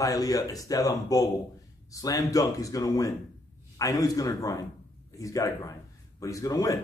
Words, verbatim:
Ilya Esteban Bogo, slam dunk, he's going to win. I know he's going to grind. He's got to grind, but he's going to win.